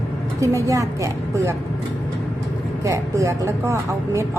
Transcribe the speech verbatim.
ที่แม่ย่าแกะเปลือกแกะเปลือกแล้วก็เอาเม็ด